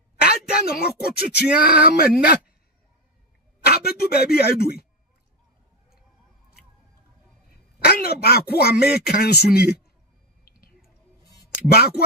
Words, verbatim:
Ada na makotwetwea menna. Abedu baby I do. Ana ba ko American suni. Ba ko